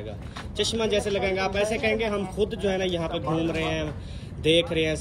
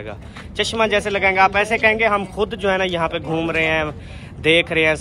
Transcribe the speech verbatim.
चश्मा जैसे लगाएंगे, आप ऐसे कहेंगे हम खुद जो है ना यहाँ पे घूम रहे हैं, देख रहे हैं।